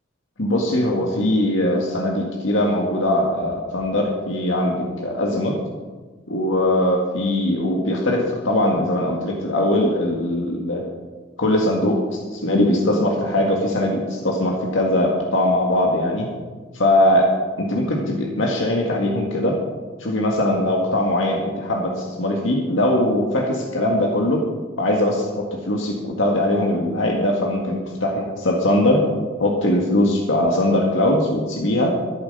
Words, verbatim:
بصي، هو في صناديق كتيرة موجودة على ثاندر. في عندك أزيموت، وفي وبيختلف طبعا زي ما انا قلت لك في الاول. ال... كل صندوق استثماري بيستثمر في حاجه، وفي صناديق بتستثمر في كذا قطاع مع بعض يعني. فانت ممكن تبقي تمشي عينك عليهم كده، تشوفي مثلا لو قطاع معين انت حابه تستثمري فيه، لو فاكس الكلام ده كله وعايزه بس تحطي فلوسك وتاخدي عليهم العائد ده، فممكن تفتحي حساب ساندر، تحطي الفلوس على ساندر كلاودز وتسيبيها.